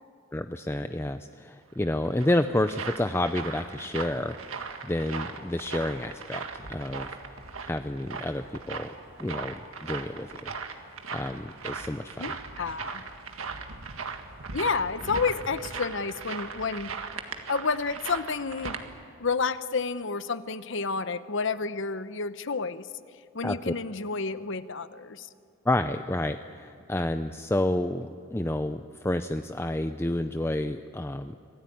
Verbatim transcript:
one hundred percent, yes. You know, and then, of course, if it's a hobby that I can share, then the sharing aspect of having other people, you know, doing it with you, um, is so much fun. Yeah. Yeah, it's always extra nice when when uh, whether it's something relaxing or something chaotic, whatever your your choice, when you can Absolutely. enjoy it with others. Right, right. And so, you know, for instance, I do enjoy um,